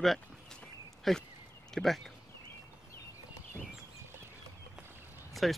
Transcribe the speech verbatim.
Back. Hey, get back. Say